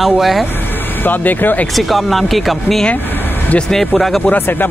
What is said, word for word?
हुआ है। तो आप देख रहे हो एक्सीकॉम नाम की कंपनी है जिसने पूरा का पूरा सेटअप